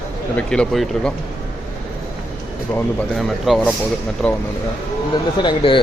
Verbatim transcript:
இப்போ கீழே போயிட்டுருக்கோம். இப்போ வந்து பார்த்தீங்கன்னா மெட்ரோ வரப்போகுது. மெட்ரோ வந்தோடனே இந்த இந்த சைடு எங்கிட்டு